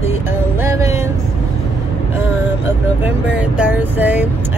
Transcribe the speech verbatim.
the eleventh um, of November, Thursday.